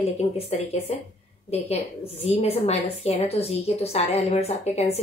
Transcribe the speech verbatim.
लेकिन किस तरीके से देखें, जी में से माइनस किया है ना, तो जी के तो सारे एलिमेंट्स आपके कैंसिल